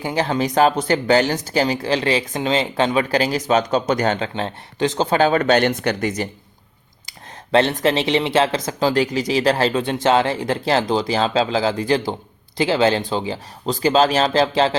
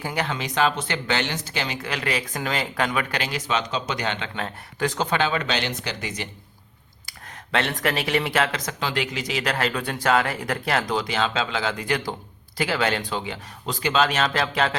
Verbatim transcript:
देखेंगे हमेशा आप उसे बैलेंस्ड केमिकल रिएक्शन में कन्वर्ट करेंगे, इस बात को आपको ध्यान रखना है। तो इसको फटाफट बैलेंस कर दीजिए। बैलेंस करने के लिए मैं क्या कर सकता हूँ, देख लीजिए, इधर हाइड्रोजन चार है, इधर क्या दो, तो यहाँ पे आप लगा दीजिए दो, ठीक है, बैलेंस हो गया। उसके बाद यहाँ पे आप क्या